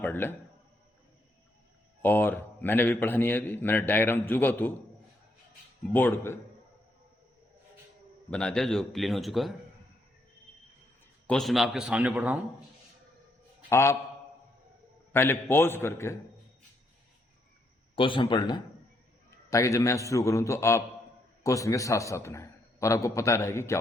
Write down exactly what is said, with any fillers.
पढ़ लें। और मैंने भी पढ़ा नहीं है, अभी मैंने डायग्राम जुगा तो बोर्ड पे बना दिया जो क्लीन हो चुका है। क्वेश्चन मैं आपके सामने पढ़ रहा हूं, आप पहले पॉज करके क्वेश्चन पढ़ना ताकि जब मैं शुरू करूं तो आप क्वेश्चन के साथ साथ रहें और आपको पता रहे कि क्या